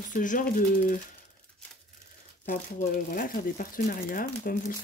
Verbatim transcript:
ce genre de... Enfin, pour euh, voilà, faire des partenariats, comme vous le savez.